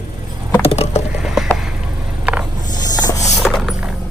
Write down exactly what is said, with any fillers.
(no speech)